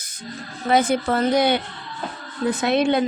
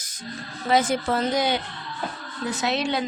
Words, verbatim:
guys இப்போ வந்து இந்த சைடில்